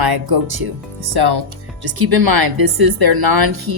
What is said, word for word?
my go-to. So just keep in mind, this is their non-heat